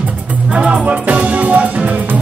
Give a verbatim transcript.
And I will tell you what to do.